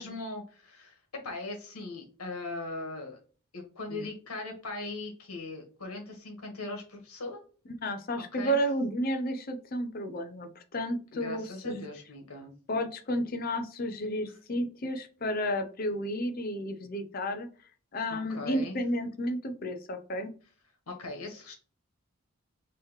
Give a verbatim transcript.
mesmo. Epá, é assim, ah, eu, quando eu digo caro, é para aí que quarenta, cinquenta euros por pessoa, Não, sabes que ok? agora o dinheiro deixou de ser um problema. Portanto, Graças a se Deus, amiga. podes continuar a sugerir sítios para, para eu ir e visitar, Ok, hum, independentemente do preço, ok? ok. Esse